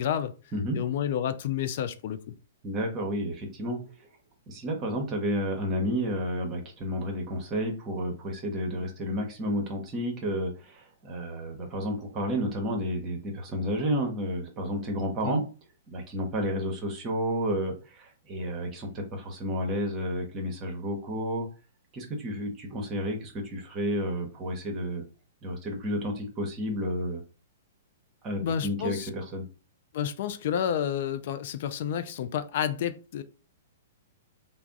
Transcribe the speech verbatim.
grave Mmh et au mh. moins il aura tout le message pour le coup. D'accord, oui, effectivement. Si là, par exemple, tu avais, heu, un ami, heu, bah, qui te demanderait des conseils pour, heu, pour essayer de de rester le maximum authentique, heu heu, bah, par exemple, pour parler notamment des des des personnes âgées, hein, heu, par exemple tes Mmh. grands-parents, bah, qui n'ont pas les réseaux sociaux, heu et heu, qui sont peut-être pas forcément à l'aise, heu, avec les messages vocaux. Qu'est-ce que tu f tu conseillerais? Qu'est-ce que tu ferais, heu, pour essayer de de rester le plus authentique possible, heu, à pour Bah, je communiquer avec ces pense personnes? bah, je pense que là, heu, par ces personnes-là qui sont pas adeptes